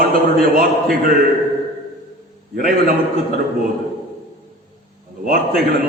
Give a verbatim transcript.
ஆண்டவருடைய வார்த்தைகள் இறைவன் நமக்கு தரும்போது அந்த வார்த்தைகள்